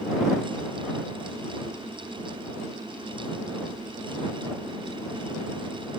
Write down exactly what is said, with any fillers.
(no speech)